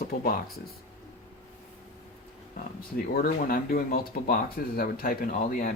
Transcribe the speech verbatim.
multiple boxes. Um, so the order when I'm doing multiple boxes is I would type in all the